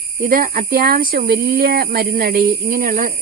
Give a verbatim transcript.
ഇത് അത്യാവശ്യം വലിയ മരുന്നടി ഇങ്ങനെയുള്ള